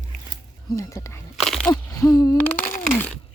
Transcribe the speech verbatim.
น่าจะได้แล้ว